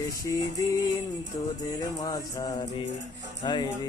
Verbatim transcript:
বেশি দিন তোদের মাঝারে হায়রে